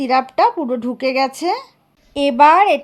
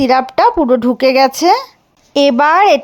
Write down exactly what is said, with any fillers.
সিরাপটা পুরো ঢুকে গেছে। এবার